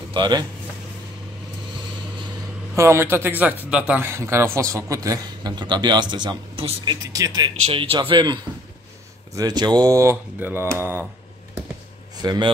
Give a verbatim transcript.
Am uitat exact data în care au fost făcute, pentru că abia astăzi am pus etichete și aici avem zece ouă de la Femel